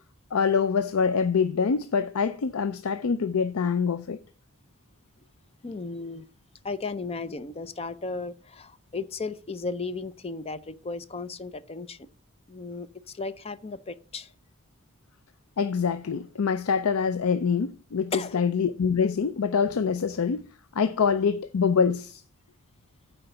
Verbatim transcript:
Uh, Lovers were a bit dense, but I think I'm starting to get the hang of it. Hmm. I can imagine. The starter itself is a living thing that requires constant attention. Hmm, it's like having a pet. Exactly. My starter has a name, which is slightly embracing but also necessary. I call it Bubbles.